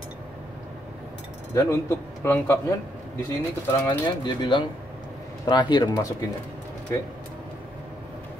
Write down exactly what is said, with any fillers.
Dan untuk pelengkapnya di sini keterangannya dia bilang terakhir masukinnya. Oke.